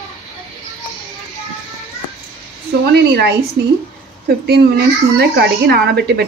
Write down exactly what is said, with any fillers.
so నేను ఈ రైస్ని ఫిఫ్టీన్ మినిట్స్ ముందే కడిగి నానబెట్టి